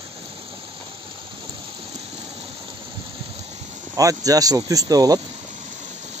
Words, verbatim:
Ат жашыл түстө болот.